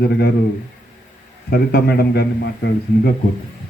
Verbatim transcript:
గారు సరిత మేడం గారిని మాట్లాడాల్సిందిగా కోరుతున్నాను.